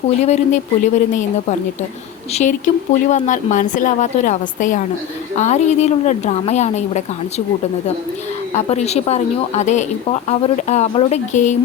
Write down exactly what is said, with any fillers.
പുലി വരുന്നേ പുലി വരുന്നേ എന്ന് പറഞ്ഞിട്ട് ശരിക്കും പുലി വന്നാൽ മനസ്സിലാവാത്തൊരവസ്ഥയാണ്. ആ രീതിയിലുള്ള ഡ്രാമയാണ് ഇവിടെ കാണിച്ചു കൂട്ടുന്നത്. അപ്പോൾ ഋഷി പറഞ്ഞു അതെ ഇപ്പോൾ അവരുടെ അവളുടെ ഗെയിം